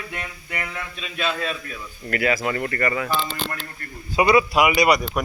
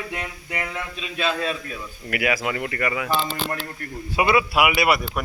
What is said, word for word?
ਦੇਣ ਦੇਣ ਲੈਣ ਚੁਰੰਜਾ ਹਜ਼ਾਰ ਰੁਪਏ ਬਸ। ਗੁੰਜਾਇਸ਼ ਮਾੜੀ ਮੋਟੀ ਕਰਦਾ ਹਾਂ, ਮਾੜੀ ਮੋਟੀ ਹੋ ਜੂ। ਸੋ ਵੀਰੋ ਥਾਣ ਲੇਵਾ ਦੇਖੋ